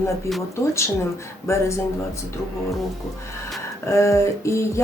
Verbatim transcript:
напівоточеним березень двадцять другого року. І я